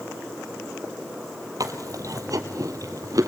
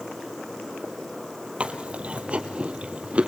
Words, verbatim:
(no speech)